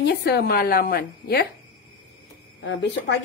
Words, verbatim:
semalaman, ya. Ha, besok pagi